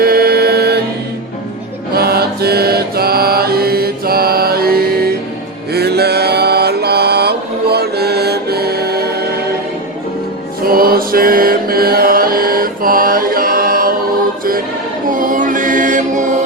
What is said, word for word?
Se me